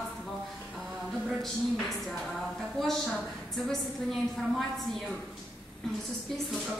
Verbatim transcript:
доброчинність, також це висвітлення інформації суспільству про